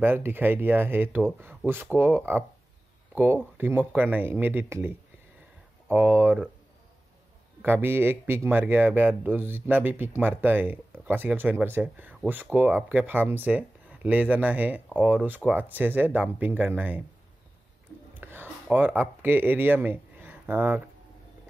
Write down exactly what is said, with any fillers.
बार दिखाई दिया है तो उसको आपको रिमूव करना है इमीडिएटली। और कभी एक पिग मार गया या जितना भी पिग मारता है क्लासिकल स्वाइन से उसको आपके फार्म से ले जाना है और उसको अच्छे से डंपिंग करना है। और आपके एरिया में